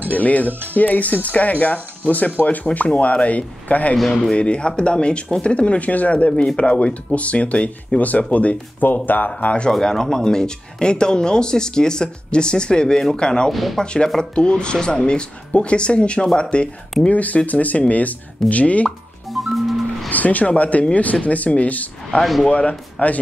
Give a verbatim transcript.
beleza? E aí, se descarregar, você pode continuar aí carregando ele rapidamente, com trinta minutinhos já deve ir para oito por cento aí e você vai poder voltar a jogar normalmente. Então não se esqueça de se inscrever aí no canal, compartilhar para todos os seus amigos, porque se a gente não bater mil inscritos nesse mês de... Se a gente não bater mil inscritos nesse mês, agora a gente